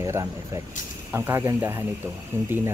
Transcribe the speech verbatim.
RAM effect. Ang kagandahan nito, hindi na